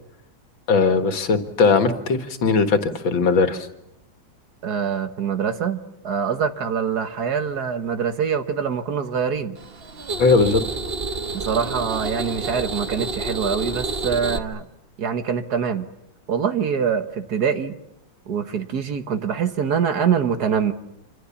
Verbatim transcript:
أه بس انت عملت ايه في السنين اللي فاتت في المدارس؟ آه، في المدرسة. آه، قصدك على الحياة المدرسية وكده لما كنا صغيرين. ايوه بالظبط. بصراحة يعني مش عارف، ما كانتش حلوة أوي، بس آه، يعني كانت تمام. والله. آه، في ابتدائي وفي الكيجي كنت بحس إن أنا أنا المتنمر.